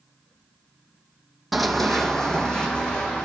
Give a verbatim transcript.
(no speech)